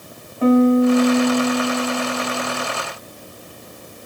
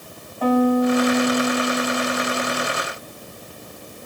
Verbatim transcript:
(no speech)